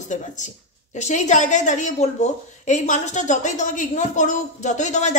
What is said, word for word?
বুঝতে পারছি। তো সেই জায়গায় দাঁড়িয়ে বলবো, এই মানুষটা যতই তোমাকে ইগনোর করুক, যতই তোমায়